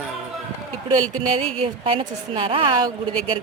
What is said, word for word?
ఇప్పుడు వెళ్తున్నది పైన చూస్తున్నారా ఆ గుడి దగ్గర